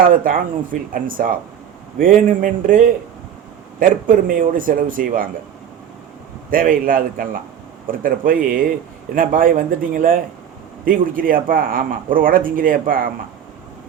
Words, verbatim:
தானுஃபில் அன்சாப், வேணுமென்றே தற்பெருமையோடு செலவு செய்வாங்க தேவையில்லாதுக்கெல்லாம். ஒருத்தர் போய் என்ன பாய் வந்துட்டீங்களே, டீ குடிக்கிறியாப்பா, ஆமாம். ஒரு வடை திங்கிறியாப்பா, ஆமாம்.